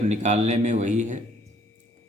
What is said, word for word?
निकालने में वही है।